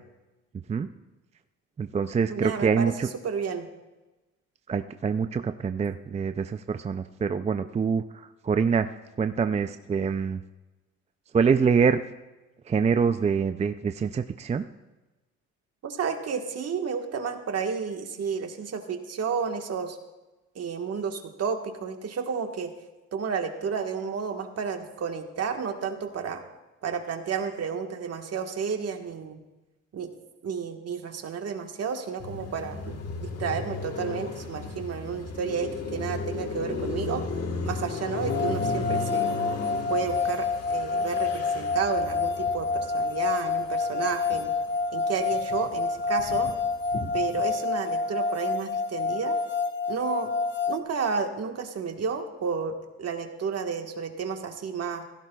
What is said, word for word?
Ujú. Entonces creo Ya, que me hay parece mucho, súper bien. hay, hay mucho que aprender de, de esas personas. Pero bueno, tú, Corina, cuéntame, este, mm, ¿sueles leer géneros de, de, de ciencia ficción? Vos sabés que sí, me gusta más por ahí, sí, la ciencia ficción, esos eh, mundos utópicos, ¿viste? Yo como que tomo la lectura de un modo más para desconectar, no tanto para, para plantearme preguntas demasiado serias ni, ni, ni, ni razonar demasiado, sino como para distraerme totalmente, sumergirme en una historia X que nada tenga que ver conmigo, más allá, ¿no? De que uno siempre se puede buscar eh, ver representado en algún tipo de personalidad, en un personaje, en en qué haría yo en ese caso, pero es una lectura por ahí más distendida. No, nunca, nunca se me dio por la lectura de, sobre temas así más